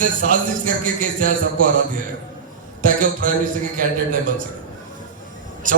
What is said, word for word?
साजिश करके केसीआर सबको हरा दिया है ताकि वो प्राइम मिनिस्टर के कैंडिडेट नहीं बन सके।